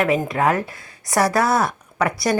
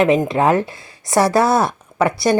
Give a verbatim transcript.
வென்றால் சதா பிரச்சனை